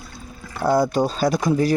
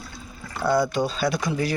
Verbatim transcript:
তো এতক্ষণ ভিডিও